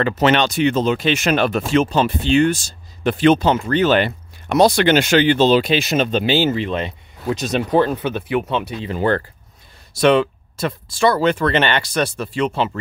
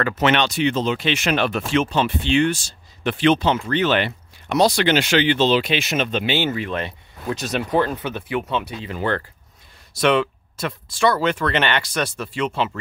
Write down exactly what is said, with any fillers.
To point out to you the location of the fuel pump fuse, the fuel pump relay. I'm also going to show you the location of the main relay, which is important for the fuel pump to even work. So to start with, we're going to access the fuel pump relay.